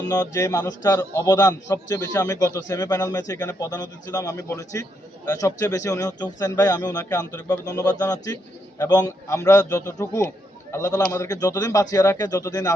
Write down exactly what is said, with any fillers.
যে মানুষটার অবদান সবচেয়ে বেশি, আমি গত সেমিফাইনাল ম্যাচে এখানে প্রধান অতিথি ছিলাম, আমি বলেছি সবচেয়ে বেশি উনি হচ্ছে হুসেন ভাই। আমি ওনাকে আন্তরিকভাবে ধন্যবাদ জানাচ্ছি এবং আমরা যতটুকু আল্লাহ তাআলা আমাদেরকে যতদিন বাঁচিয়ে রাখে, যতদিন